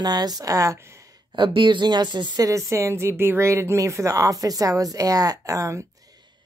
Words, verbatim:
us, uh, abusing us as citizens. He berated me for the office I was at. Um,